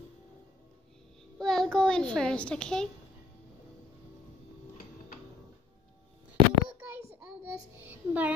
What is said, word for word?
Well, I'll go in yeah. first, okay? Look guys, uh, this